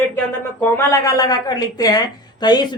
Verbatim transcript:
के अंदर में कॉमा लगा लगा कर लिखते हैं, तो इस